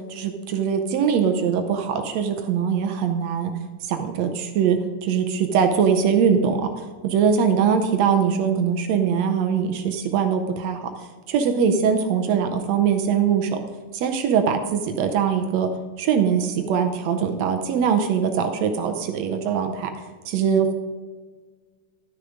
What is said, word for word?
就是就是这个精力就觉得不好，确实可能也很难想着去就是去再做一些运动啊。我觉得像你刚刚提到，你说可能睡眠啊还有饮食习惯都不太好，确实可以先从这两个方面先入手，先试着把自己的这样一个睡眠习惯调整到尽量是一个早睡早起的一个状态。其实